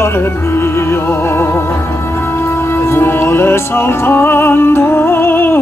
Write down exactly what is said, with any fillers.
Padre mío, vuole saltando